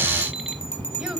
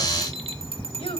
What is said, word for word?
You